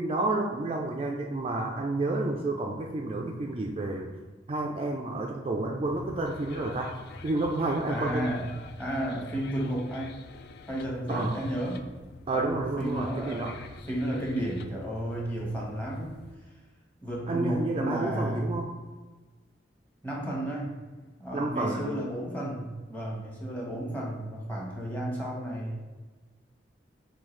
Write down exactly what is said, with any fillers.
Đó nó cũng lâu rồi nha, nhưng mà anh nhớ hồi xưa còn một cái phim nữa, cái phim gì về hai anh em ở trong tù, anh quên mất cái tên phim đó rồi ta. Cái phim đó cũng hay lắm, anh coi chưa? À, à phim vượt ngục hay hay giờ ờ anh nhớ. Ờ đúng rồi, đúng rồi, đúng Phim rồi, cái phim đó đó. phim đó là kinh điển, trời ơi nhiều phần lắm. Vượt Anh hình như ngục là ba bốn phần là đúng không? năm phần đấy. Ờ, Năm ngày phần xưa hả? là bốn phần. Vâng, ngày xưa là bốn phần và khoảng thời gian sau này